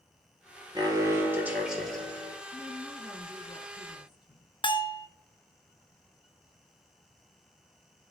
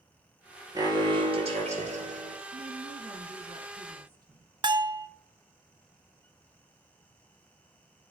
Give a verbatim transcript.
Battery detected.